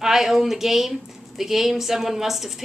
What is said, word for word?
I own the game. The game someone must have